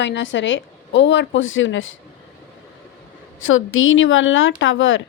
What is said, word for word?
అయినా సరే over possessiveness. So దీనివల్ల టవర్